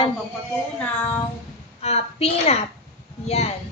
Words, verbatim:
Papatunaw. Uh, peanut. Yan.